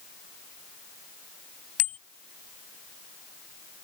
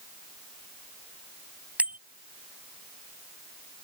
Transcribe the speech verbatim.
(no speech)